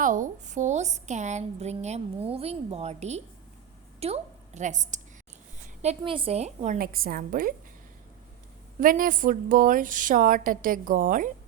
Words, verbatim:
How force can bring a moving body to rest. Let me say one example. When a football shot at a goal